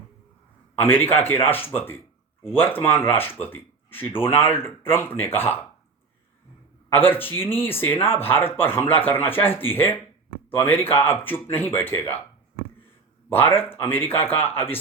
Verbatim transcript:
America के राष्ट्रपति, वर्तमान राष्ट्रपति श्री डोनाल्ड ट्रंप ने कहा, अगर चीनी सेना भारत पर हमला करना चाहती है तो अमेरिका अब चुप नहीं बैठेगा। भारत अमेरिका का अब